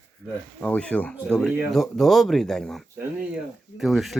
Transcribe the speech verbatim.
Да. А ось, добрий, до, добрий день вам. Це не я. Ти лише